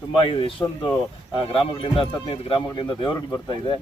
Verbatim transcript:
ತುಂಬ ಎಷ್ಟೊಂದು ಗ್ರಾಮಗಳಿಂದ ಹತ್ತು ಹದಿನೈದು ಗ್ರಾಮಗಳಿಂದ ದೇವರುಗಳು ಬರ್ತಾ ಇದೆ.